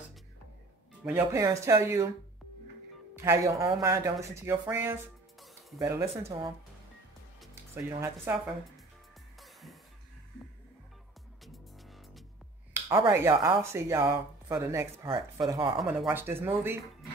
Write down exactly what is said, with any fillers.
When your parents tell you, have your own mind, don't listen to your friends, you better listen to them so you don't have to suffer. All right, y'all. I'll see y'all for the next part, for the heart. I'm going to watch this movie.